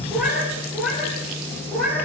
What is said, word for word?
(no speech)